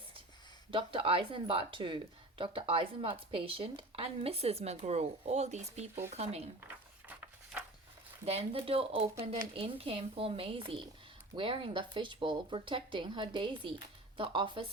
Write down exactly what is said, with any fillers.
Doctor Eisenbart too. Doctor Eisenbart's patient and Missus McGrew. All these people coming. Then the door opened and in came poor Maisie, wearing the fishbowl, protecting her Daisy. The office